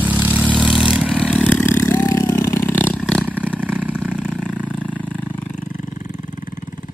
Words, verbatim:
(no speech)